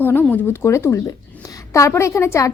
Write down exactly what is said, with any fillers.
ঘন মজবুত করে তুলবে। তারপরে এখানে চার